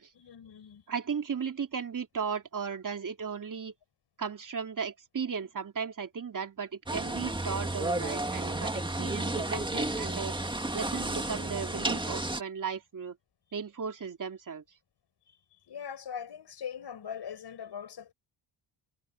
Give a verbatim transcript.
Mhm. I think humility can be taught, or does it only comes from the experience? Sometimes I think that, but it can be taught though, right? And but experience reflection and uh, lessons become the belief of when life re- reinforces themselves. Yeah, so I think staying humble isn't about